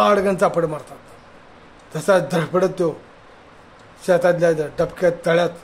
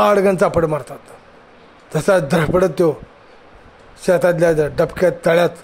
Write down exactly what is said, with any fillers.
आडगन चापड मारतात. तसा धडपडत तो शेतातल्या डबक्यात तळ्यात